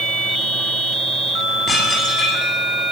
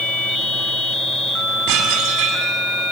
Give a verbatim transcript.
(no speech)